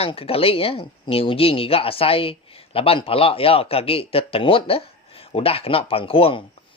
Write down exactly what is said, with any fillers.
cái cái lệ nhá nhiều gì nghỉ gạ say là ban phá lọ yo cả cái tật tầng ngốt đó u đã cái nọ bằng khuông